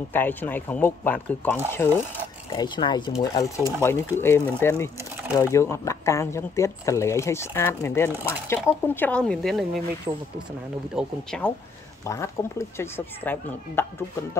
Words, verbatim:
cái này không mục bạn cứ con chớ cái này cho mùi iPhone bảy nó cứ êm mình tên đi rồi vô nó đặt càng trong tiết cả lấy hay sát mình tên bạn cháu con cháu mình tên này mình mới cho một tu sẵn video con cháu bạn complete cho subscribe đặt rút cân